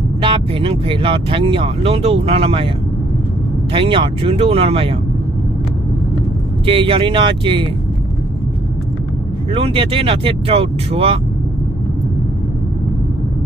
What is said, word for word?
đa phải năng phải lo thằng nhỏ luôn tu nó là mày à thằng nhỏ chuyến tu nó là mày à chị giờ đi nó chị luôn tiết thế nào thiết trâu chúa